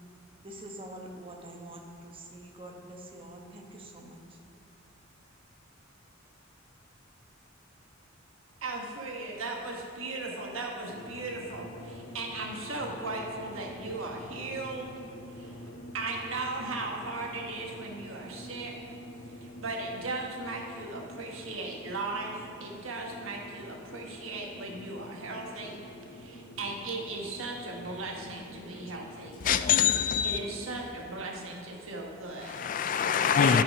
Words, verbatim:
This is all what I want to say. God bless you all. Thank you so much. Alfreya, that was beautiful. That was beautiful. And I'm so grateful that you are healed. I know how hard it is when you are sick, but it does make you appreciate life. It does make you appreciate when you are healthy. And it is such a blessing to be healthy. It is such a blessing to feel good.